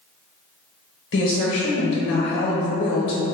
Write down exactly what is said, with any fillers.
The assertion and denial of will to